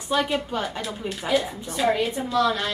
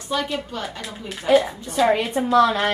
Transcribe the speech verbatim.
Looks like it, but I don't believe that. It, sorry, it's a Mon.